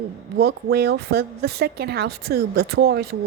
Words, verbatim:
work well for the second house too, but Taurus will